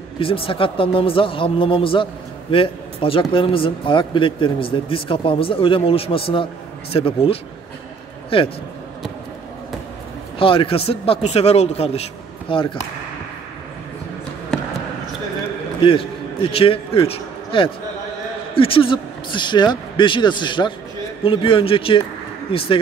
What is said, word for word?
Bizim sakatlanmamıza, hamlamamıza ve bacaklarımızın, ayak bileklerimizde, diz kapağımızda ödem oluşmasına sebep olur. Evet. Harikasın. Bak bu sefer oldu kardeşim. Harika. bir, iki, üç. Evet. üçü zıp sıçrayan beşi de sıçrar. Bunu bir önceki Instagram